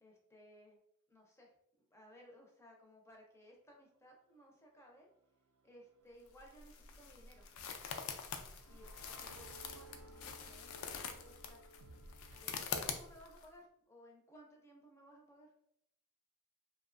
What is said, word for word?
este, no sé, a ver, o sea, como para que esta amistad no se acabe, este, igual yo necesito mi dinero. Y ¿cuánto me vas a pagar? ¿O en cuánto tiempo me vas a pagar?